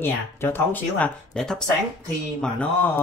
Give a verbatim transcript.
nhà cho thoáng xíu ha, để thắp sáng khi mà nó